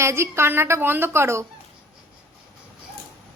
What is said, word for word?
Magic কান্নাটা বন্ধ করো।